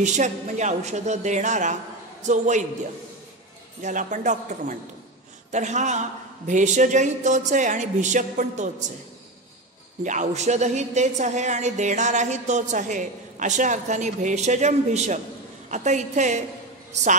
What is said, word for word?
चिकित्सक म्हणजे औषधं देणारा जो वैद्य, ज्याला आपण डॉक्टर म्हणतो, तर हा भेषजही तोच आहे आणि भिषक पण तोच आहे. म्हणजे औषधही तेच आहे आणि देणाराही तोच आहे, अशा अर्थाने भेषजम भिषक. आता इथे सा